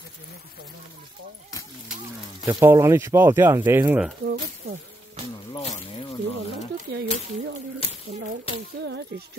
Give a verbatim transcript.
จะฟ้องเรานี่ชิบเอาเที่ยงเจ๊ทั้งเลยล่อเนี่ยล่อนะ